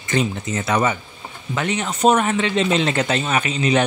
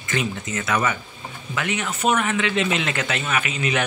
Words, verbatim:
cream na tinatawag. Bali nga four hundred milliliters na gata yung aking inilalagay